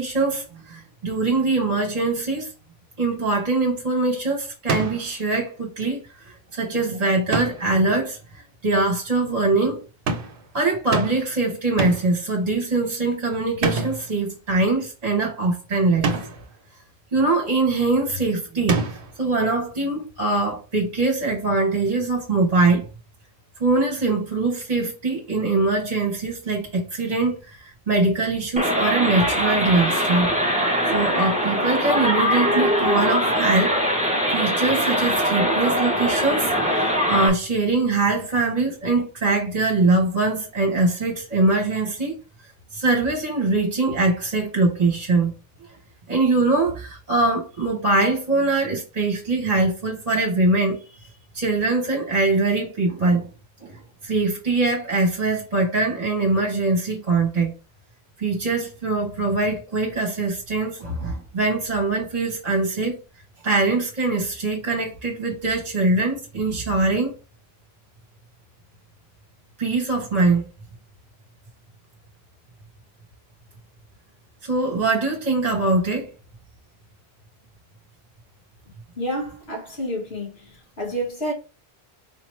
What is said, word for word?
Informations during the emergencies, important information can be shared quickly, such as weather alerts, disaster warning, or a public safety message. So, this instant communication saves times and are often lives. You know, enhance safety. So, one of the uh, biggest advantages of mobile phone is improve safety in emergencies like accident, medical issues, or a natural disaster. So uh, people can immediately call of help. Features such as G P S locations, uh, sharing help families and track their loved ones and assets emergency service in reaching exact location. And you know, um, mobile phone are especially helpful for a women, children, and elderly people. Safety app, S O S button, and emergency contact. Features pro- provide quick assistance when someone feels unsafe. Parents can stay connected with their children, ensuring peace of mind. So, what do you think about it? Yeah, absolutely. As you have said,